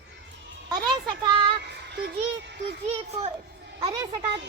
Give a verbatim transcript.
अरे सखा तुझी तुझी अरे सखा